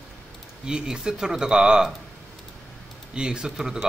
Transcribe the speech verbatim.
이 익스트루드가 이 익스트루드가